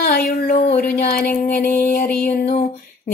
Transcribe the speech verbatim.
ായുള്ളോരു ഞാനെങ്ങനെ അറിയുന്നു